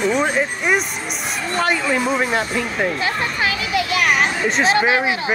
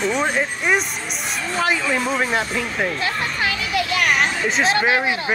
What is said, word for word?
Ooh, it is slightly moving that pink thing. Just a tiny bit, yeah. It's just very, very